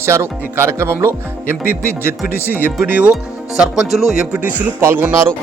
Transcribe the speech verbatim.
ఈ కార్యక్రమంలో MPP, ZPTC, MPDO, సర్పంచులు, ఎంపీటీసీలు పాల్గొన్నారు.